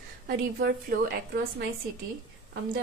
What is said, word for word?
A river flow across my city, Ahmedabad.